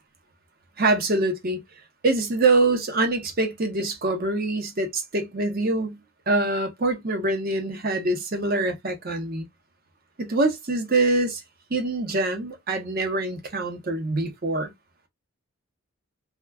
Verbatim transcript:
Absolutely. It's those unexpected discoveries that stick with you. Uh, Port Meridian had a similar effect on me. It was this, this hidden gem I'd never encountered before.